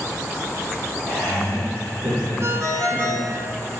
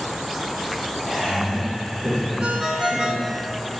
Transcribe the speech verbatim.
(no speech)